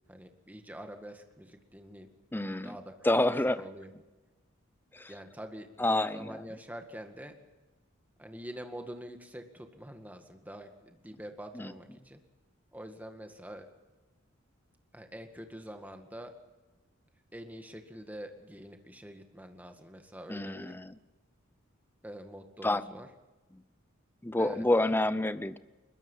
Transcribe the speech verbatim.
Hani iyice arabesk müzik dinleyip Hımm. daha da kaliteli Doğru. oluyor. Yani, tabii o zaman Aynen. yaşarken de, hani, yine modunu yüksek tutman lazım daha dibe Hı batmamak hı. için. O yüzden mesela e en kötü zamanda en iyi şekilde giyinip işe gitmen lazım. Mesela öyle bir, Hımm. eee, Bak, mottomuz var. bu bu Evet. önemli bir